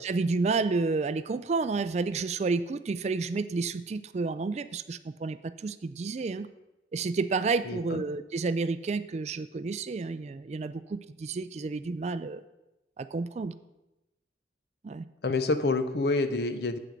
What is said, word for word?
J'avais du mal, heu, à les comprendre, hein. Il fallait que je sois à l'écoute, il fallait que je mette les sous-titres, heu, en anglais parce que je comprenais pas tout ce qu'ils disaient, hein. Et c'était pareil pour, D'accord. heu, des Américains que je connaissais, hein. Il y a il y en a beaucoup qui disaient qu'ils avaient du mal, heu, à comprendre. Ouais. Ah mais ça pour le coup, ouais, il y a des il y a des